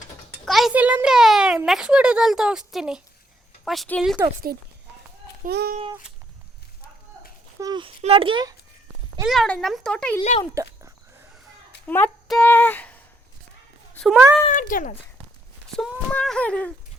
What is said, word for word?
ಕಾಯಿಸಿಲ್ಲ ಅಂದರೆ ನೆಕ್ಸ್ಟ್ ವಿಡಿಯೋದಲ್ಲಿ ತೋರಿಸ್ತೀನಿ. ಫಸ್ಟ್ ಇಲ್ಲಿ ತೋರಿಸ್ತೀನಿ. ಹ್ಞೂ ಹ್ಞೂ ನೋಡಿ, ಇಲ್ಲ ನೋಡಿ, ನಮ್ಮ ತೋಟ ಇಲ್ಲೇ ಉಂಟು. ಮತ್ತು ಸುಮಾರು ಜನ ಸುಮಾರು